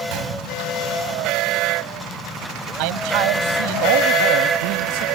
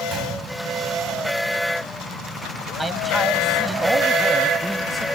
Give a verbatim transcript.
I'm tired of seeing all the world